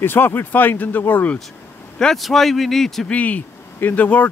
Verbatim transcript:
is what we'll find in the world. That's why we need to be in the Word